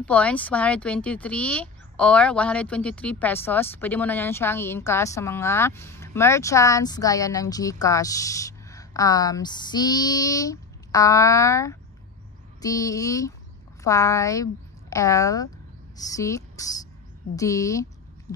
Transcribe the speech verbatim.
points, one hundred twenty-three or one hundred twenty-three pesos. Pwede mo na yan siyang i-encash sa mga merchants gaya ng GCash, um, C R T five L six D